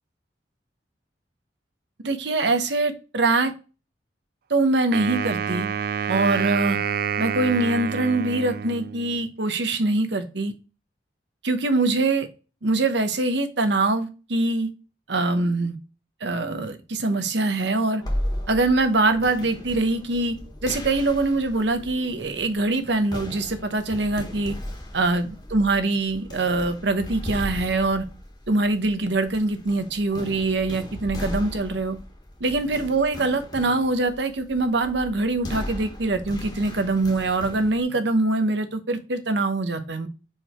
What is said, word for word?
देखिए, ऐसे ट्रैक तो मैं नहीं करती और अ, मैं कोई नियंत्रण भी रखने की कोशिश नहीं करती क्योंकि मुझे मुझे वैसे ही तनाव की अम, अ, की समस्या है और अगर मैं बार-बार देखती रही कि जैसे कई लोगों ने मुझे बोला कि ए एक घड़ी पहन लो जिससे पता चलेगा कि अ, तुम्हारी अ, प्रगति क्या है और तुम्हारी दिल की धड़कन कितनी अच्छी हो रही है या कितने कदम चल रहे हो। लेकिन फिर वो एक अलग तनाव हो जाता है क्योंकि मैं बार-बार घड़ी उठा के देखती रहती हूँ कितने कदम हुए हैं और अगर नहीं कदम हुए मेरे तो फिर फिर तनाव हो जाता है।